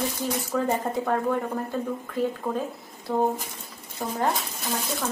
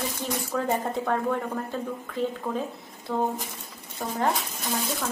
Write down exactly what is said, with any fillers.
Use করে দেখাতে পারবো এরকম একটা লুক ক্রিয়েট করে। তো তোমরা আমাকে